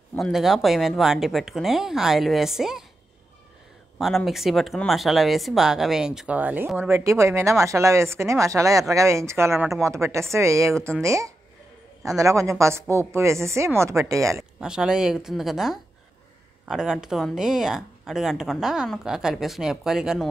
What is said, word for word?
ముందుగా పొయ్యి మీద బాండి పెట్టుకుని ఆయిల్ వేసి మనం మిక్సీ పట్టుకుని మసాలా వేసి బాగా వేయించుకోవాలి. నూనె పెట్టి పొయ్యి మీద మసాలా వేసుకుని మసాలా ఎర్రగా వేయించుకోవాలన్నమాట. మూత పెట్టేస్తే వేగుతుంది. అందులో కొంచెం పసుపు ఉప్పు వేసేసి మూత పెట్టేయాలి. మసాలా వేగుతుంది కదా, అడుగంటుతోంది, అడుగంటకుండా కలిపేసుకుని వేపుకోవాలి. ఇక